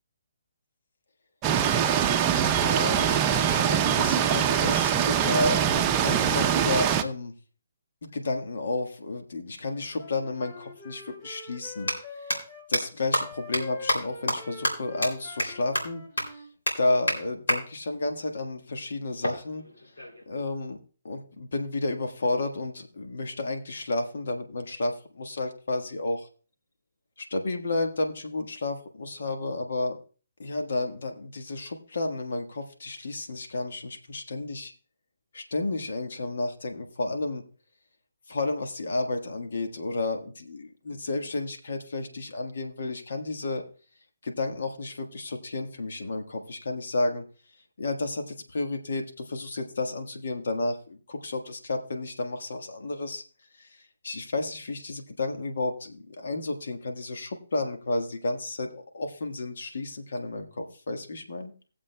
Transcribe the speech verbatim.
Ähm, Gedanken auf, äh, die ich kann die Schubladen in meinem Kopf nicht wirklich schließen. Das gleiche Problem habe ich dann auch, wenn ich versuche, abends zu schlafen. Da, äh, denke ich dann ganze Zeit an verschiedene Sachen, ähm, und bin wieder überfordert und möchte eigentlich schlafen, damit mein Schlafrhythmus halt quasi auch stabil bleibt, damit ich 'n guten Schlafrhythmus habe. Aber ja, da da diese Schubladen in meinem Kopf, die schließen sich gar nicht und ich bin ständig ständig eigentlich am Nachdenken, vor allem vor allem was die Arbeit angeht oder die 'ne Selbstständigkeit vielleicht, die ich angehen will. Ich kann diese Gedanken auch nicht wirklich sortieren für mich in meinem Kopf. Ich kann nicht sagen: „Ja, das hat jetzt Priorität, du versuchst jetzt das anzugehen und danach guckst du, ob das klappt. Wenn nicht, dann machst du was anderes.“ Ich ich weiß nicht, wie ich diese Gedanken überhaupt einsortieren kann, diese Schubladen quasi die ganze Zeit offen sind, schließen kann in meinem Kopf. Weißt du, wie ich meine?